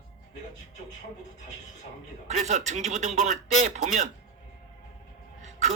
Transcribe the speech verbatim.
내가 직접 처음부터 다시 수사합니다. 그래서 등기부 등본을 떼 보면